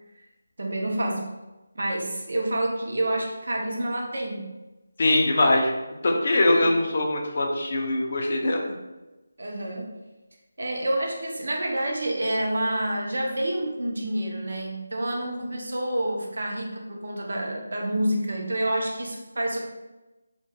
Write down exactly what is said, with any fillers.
Também não faço. Mas eu falo que eu acho que carisma ela tem. Sim, demais. Tanto que eu, eu não sou muito fã do estilo e gostei dela. Aham. É, eu acho que, assim, na verdade, ela já veio com dinheiro, né? Então ela não começou a ficar rica por conta da, da música. Então eu acho que isso faz